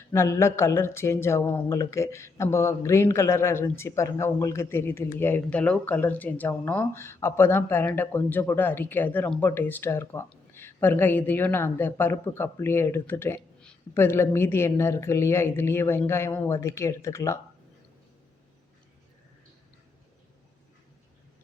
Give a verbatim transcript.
நல்லா colour change ஆகும் உங்களுக்கு. நம்ம க்ரீன் கலராக இருந்துச்சு பாருங்கள், உங்களுக்கு தெரியுது இல்லையா, இந்தளவு கலர் சேஞ்ச் ஆகணும். அப்போ தான் பிரண்டை கொஞ்சம் கூட அரிக்காது, ரொம்ப டேஸ்ட்டாக இருக்கும் பாருங்கள். இதையும் நான் அந்த பருப்பு கப்லேயே எடுத்துட்டேன். இப்போ இதில் மீதி எண்ணெய் இருக்குது இல்லையா, இதுலேயே வெங்காயமும் வதக்கி எடுத்துக்கலாம்.